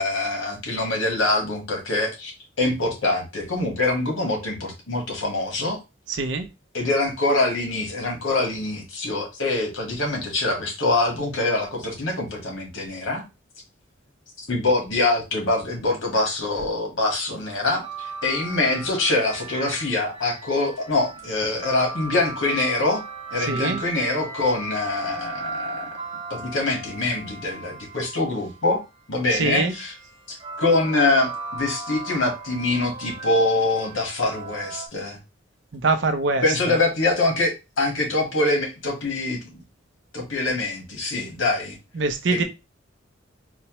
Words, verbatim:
anche il nome dell'album perché è importante. Comunque era un gruppo molto, import- molto famoso Sì? ed era ancora all'inizio, era ancora all'inizio e praticamente c'era questo album che aveva la copertina completamente nera, sui bordi alto e, ba- e bordo basso, basso nera e in mezzo c'era la fotografia a col- no, eh, era in bianco e nero, era in bianco Sì? e nero con eh, praticamente i membri del- di questo gruppo, va bene? Sì? Con eh, vestiti un attimino tipo da Far West. Da Far Penso West. di averti dato anche, anche troppo eleme- troppi, troppi elementi, sì, dai. Vestiti E